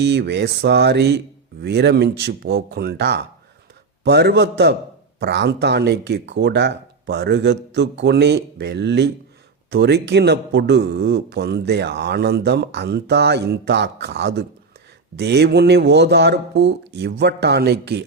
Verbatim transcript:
ఈ వేసారి విరమించిపోకుండా పర్వత ప్రాంతానికి కూడా పరుగెత్తుకుని వెళ్ళి దొరికినప్పుడు పొందే ఆనందం అంతా ఇంతా కాదు. దేవుని ఓదార్పు ఇవ్వటానికి